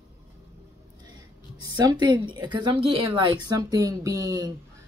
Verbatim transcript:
Something, because I'm getting like something being